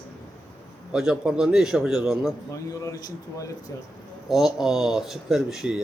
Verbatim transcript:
Hocam pardon, ne iş yapacağız onunla? Banyolar için tuvalet kağıdı. Aa, süper bir şey ya.